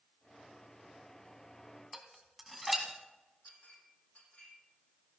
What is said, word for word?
(no speech)